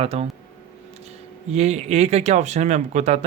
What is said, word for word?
बताता हूँ। ये ए का क्या ऑप्शन है मैं आपको बताता